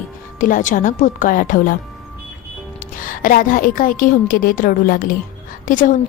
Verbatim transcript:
तिला अचानक भूतकाळ आठवला. राधा एकाएकी हुंदके देत रडू लागली. तिचे हुंदके